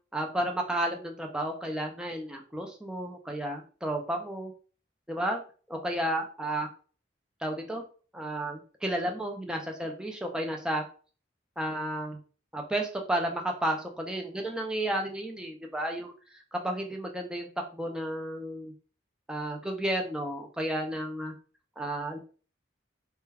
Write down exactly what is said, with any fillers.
Ah, para makahanap ng trabaho kailangan na close mo o kaya tropa mo, 'di ba? O kaya, ah, tawag dito, ah, kilala mo yung nasa serbisyo o kaya nasa, ah, ah, puwesto para makapasok ka din. Gano'n nangyayari ngayon, eh, 'di ba? Yung kapag hindi maganda yung takbo ng, ah, gobyerno o kaya ng, ah